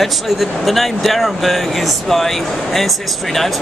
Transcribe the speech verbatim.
Actually, the, the name D'Arenberg is my ancestry note.